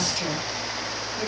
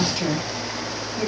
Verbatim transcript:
Easter.